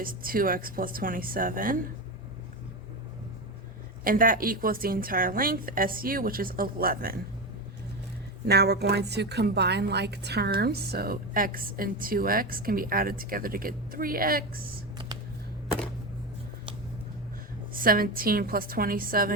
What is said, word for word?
is two x plus twenty-seven. And that equals the entire length, S U, which is eleven. Now we're going to combine like terms. So x and two x can be added together to get three x. seventeen plus twenty-seven